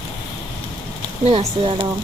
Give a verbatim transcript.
เนื้อเสือลอง